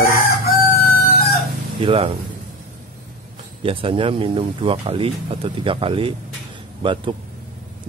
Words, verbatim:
hilang. Biasanya minum dua kali atau tiga kali, batuk